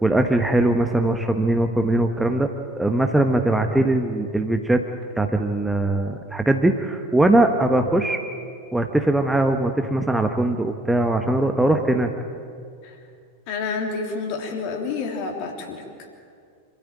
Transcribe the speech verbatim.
والاكل الحلو مثلا، واشرب منين واكل منين والكلام ده. مثلا ما تبعتيلي ال- البيجات بتاعت ال- الحاجات دي، وانا ابقى اخش واتفق بقى معاهم، واتفق مثلا على فندق وبتاع عشان أروح لو رحت هناك. انا عندي فندق حلو قوي هبعتهولك.